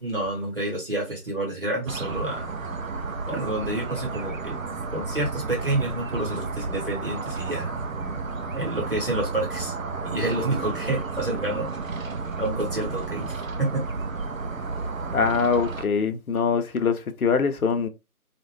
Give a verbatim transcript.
No, nunca he ido así a festivales grandes, solo a, bueno, donde yo pasé como que conciertos pequeños, no puros artistas independientes y ya, en lo que es en los parques. Y es lo único que más cercano a un concierto que he ido. Ah, ok. No, sí, los festivales son